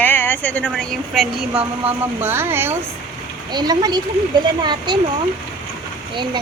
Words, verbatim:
Yes, ito naman yung friendly Mama Mama Miles. Ayan lang, maliit lang yung dala natin, no? Ayan lang.